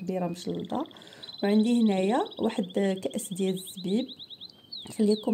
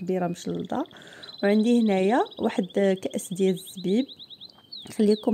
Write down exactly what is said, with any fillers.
كبيره مشلضه. وعندي هنايا واحد كأس ديال الزبيب، خليكم